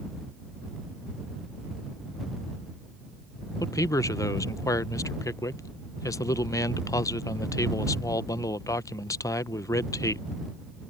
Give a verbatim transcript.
"What papers are those?" inquired Mister Pickwick, as the little man deposited on the table a small bundle of documents tied with red tape.